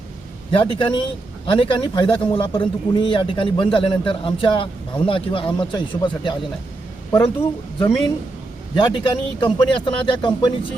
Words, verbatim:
या ठिकाणी अनेकांनी फायदा कमवला, परंतु कुणी या ठिकाणी बंद झाल्यानंतर आमच्या भावना किंवा आमच्या हिशोबासाठी आले नाही. परंतु जमीन या ठिकाणी कंपनी असताना त्या कंपनीची